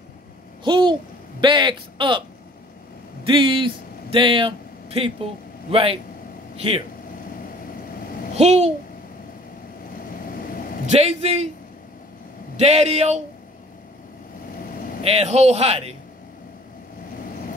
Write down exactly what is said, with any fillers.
Who backs up these damn people right here? Who? Jay-Z, Daddy-O, and Ho Hotty